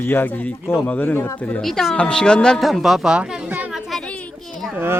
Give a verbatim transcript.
이야기 있고 막 그런 것들이야. 한 시간 날 때 한번 봐봐. 잘 읽을게요.